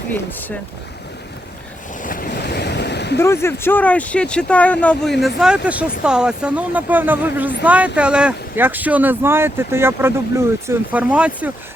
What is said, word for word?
інше. Друзі, вчора ще читаю новини. Знаєте, що сталося? Ну, напевно, ви вже знаєте, але якщо не знаєте, то я продублюю цю інформацію.